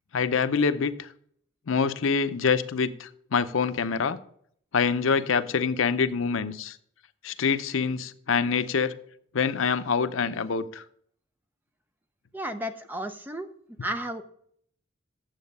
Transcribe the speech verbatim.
I dabble a bit, mostly just with my phone camera. I enjoy capturing candid moments, street scenes, and nature when I am out and about. Yeah, that's awesome. I have